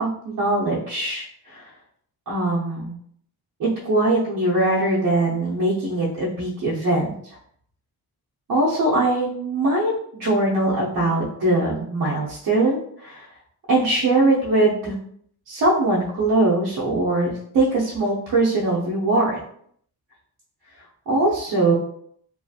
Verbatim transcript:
acknowledge um, it quietly rather than making it a big event. Also, I might journal about the milestone and share it with someone close or take a small personal reward. Also,